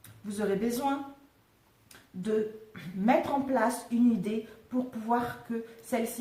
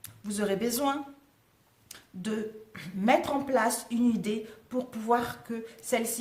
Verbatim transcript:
vous aurez besoin de mettre en place une idée pour pouvoir que celle-ci